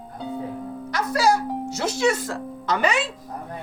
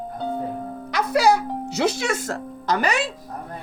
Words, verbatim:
A fé. A fé. Justiça. Amém? Amém.